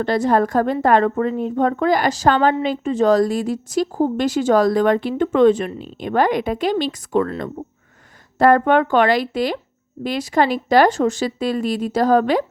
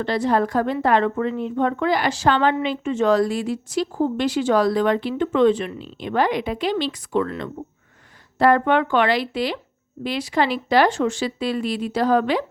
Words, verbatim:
কতটা ঝাল খাবেন তার উপরে নির্ভর করে। আর সামান্য একটু জল দিয়ে দিচ্ছি, খুব বেশি জল দেওয়ার কিন্তু প্রয়োজন নেই। এবার এটাকে মিক্স করে নেব। তারপর কড়াইতে বেশ খানিকটা সর্ষের তেল দিয়ে দিতে হবে।